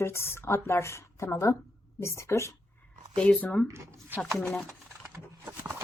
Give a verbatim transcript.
Spirit atlar temalı bir sticker ve yüzümün takvimini